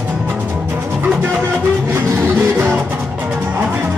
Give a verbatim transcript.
(no speech)